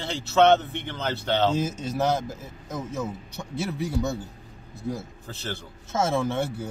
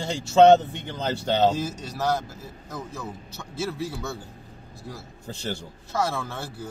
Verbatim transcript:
Hey, try the vegan lifestyle. It is not. It, oh, yo, try, get a vegan burger. It's good. For shizzle. Try it on now. It's good.